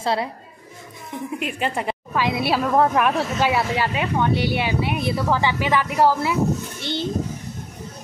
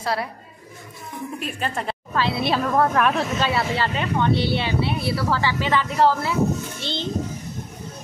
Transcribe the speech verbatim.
Sir है इसका चक्कर। फाइनली हमें बहुत रात हो चुका है, जाते जाते फ़ोन ले लिया है हमने। ये तो बहुत हैप्पी दादी का हमने ई